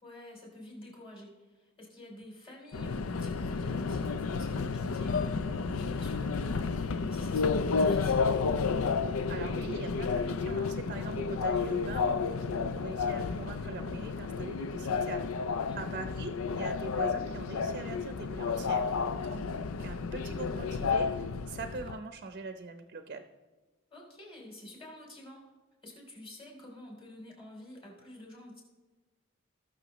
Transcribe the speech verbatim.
Ouais, ça peut vite décourager. Est-ce qu'il y a des familles ou petits groupes qui utilisent ce genre d'outils pour l'éducation numérique, si c'est simple à utiliser? Alors oui, il y a plein de pays. On sait par exemple au Bretagne urbain, ont réussi à convaincre leur mairie d'installer des sites à Paris. Il y a des voisins qui ont réussi à verdir des murs entiers. Donc un petit groupe motivé, ça peut vraiment changer la dynamique locale. Ok, c'est super motivant. Est-ce que tu sais comment on peut donner envie à plus de gens